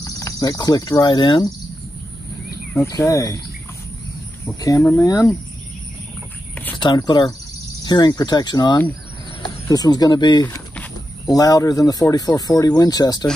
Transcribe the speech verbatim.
That clicked right in. Okay. Well, cameraman, it's time to put our hearing protection on. This one's going to be louder than the forty-four forty Winchester.